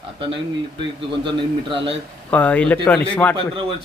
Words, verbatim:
आता नवीन इलेक्ट्रिक कोणता नवीन मीटर आलाय इलेक्ट्रॉनिक स्मार्ट